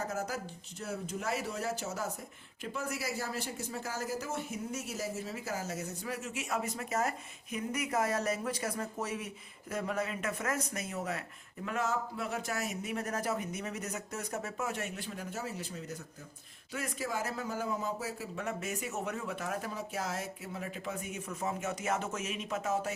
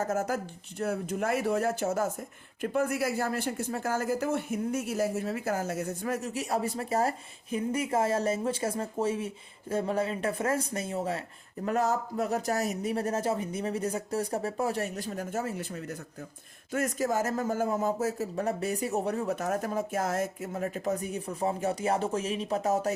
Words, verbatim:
करा था जुलाई दो हज़ार चौदह से ट्रिपल सी का एग्जामिनेशन किस में कराने लगे थे, वो हिंदी की लैंग्वेज में भी कराने लगे थे इसमें, क्योंकि अब इसमें क्या है, हिंदी का या लैंग्वेज का इसमें कोई भी मतलब इंटरफेरेंस नहीं होगा। मतलब आप अगर चाहे हिंदी में देना चाहो आप हिंदी में भी दे सकते हो इसका पेपर, और चाहे इंग्लिश में देना चाहो इंग्लिश में भी दे सकते हो। तो इसके बारे में मतलब हम आपको एक मतलब बेसिक ओवरव्यू बता रहे थे, मतलब क्या है कि मतलब ट्रिपल सी की फुल फॉर्म क्या होती है। यादों को यही नहीं पता होता